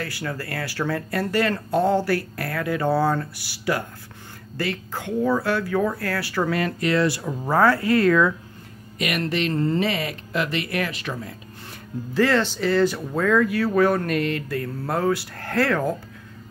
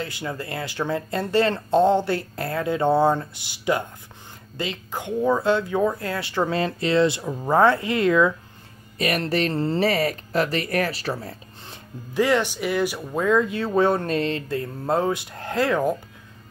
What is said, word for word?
of the instrument, and then all the added on stuff. The core of your instrument is right here in the neck of the instrument. This is where you will need the most help